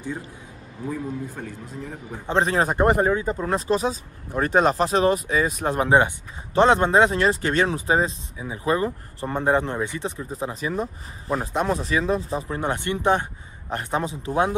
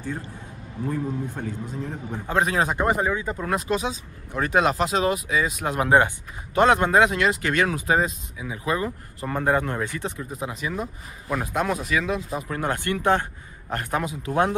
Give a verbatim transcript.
muy muy muy feliz, ¿no, señores? Pues bueno. A ver, señores, acaba de salir ahorita por unas cosas. Ahorita la fase dos es las banderas. Todas las banderas, señores, que vieron ustedes en el juego son banderas nuevecitas que ahorita están haciendo. Bueno, estamos haciendo, estamos poniendo la cinta, estamos entubando.